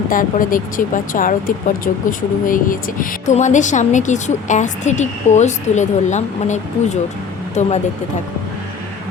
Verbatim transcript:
তারপরে দেখছি পাচ্ছ আরতির পর যজ্ঞ শুরু হয়ে গিয়েছে। তোমাদের সামনে কিছু অ্যাস্থেটিক পোজ তুলে ধরলাম, মানে পুজোর, তোমরা দেখতে থাকো।